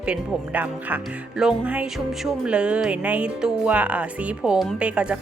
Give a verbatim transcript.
เป็นผมดำค่ะลงให้ชุ่มๆเลยในตัวสีผมเปก็จะ